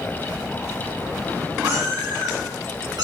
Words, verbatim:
(no speech)